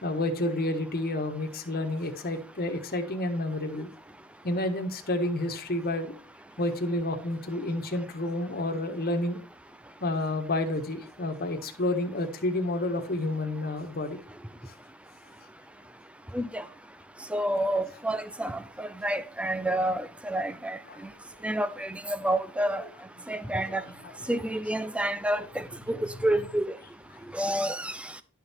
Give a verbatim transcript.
Uh, virtual reality uh, makes learning excite, uh, exciting and memorable. Imagine studying history by virtually walking through ancient Rome or learning uh, biology uh, by exploring a three D model of a human uh, body. Yeah. So, for example, right, and uh, it's a right, and instead of reading about uh, accent and uh, civilians and uh, textbook students today. So,